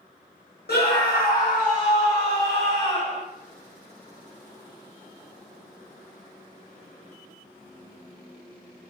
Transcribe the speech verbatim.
(no speech)